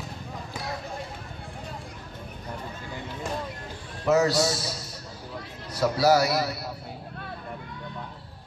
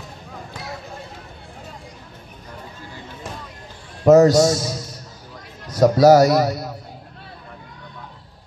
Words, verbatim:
First supply